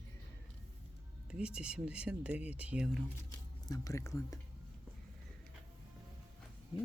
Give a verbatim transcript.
двісті сімдесят дев'ять євро, наприклад.